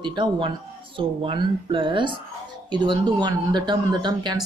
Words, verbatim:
theta one. So one plus இது வந்து one, இந்த term இந்த term cancel